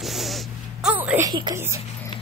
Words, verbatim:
Oh, hey guys.